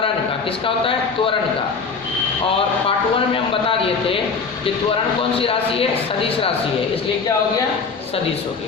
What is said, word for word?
त्वरण का, किसका होता है? त्वरण का। और पार्ट वन में हम बता दिए थे कि त्वरण कौन सी राशि है? सदिश राशि है, इसलिए क्या हो गया? सदिश हो गया।